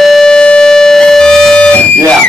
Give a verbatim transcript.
Yeah.